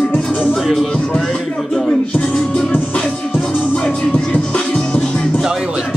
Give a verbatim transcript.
nigga look crazy though. No, it was